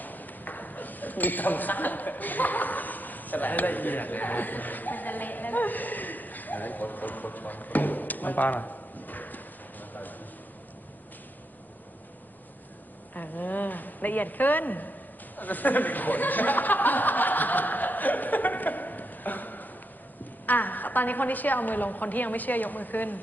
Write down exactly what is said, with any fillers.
มีทำข้างจะได้ละเอียดเลยมันจะเละแล้วอะไรคนคนคนช้อนน้ำปลาหน่อยเออละเอียดขึ้นมีคนอ่ะตอนนี้คนที่เชื่อเอามือลงคนที่ยังไม่เชื่อยกมือขึ้น